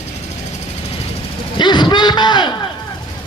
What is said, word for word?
इस बिल में